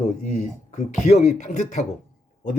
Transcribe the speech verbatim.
이 그 기형이 반듯하고 어디